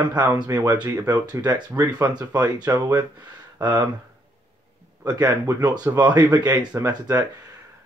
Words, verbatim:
ten pounds, me and Wedgie built two decks, really fun to fight each other with. Um, again, would not survive against the meta deck.